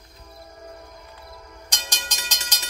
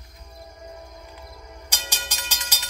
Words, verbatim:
(no speech)